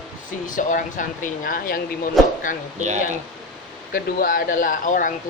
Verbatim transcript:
si seorang santrinya yang dimondokkan itu, ya. Yang kedua adalah orang tua